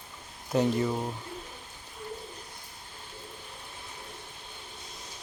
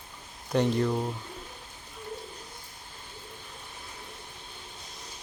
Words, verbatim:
Thank you.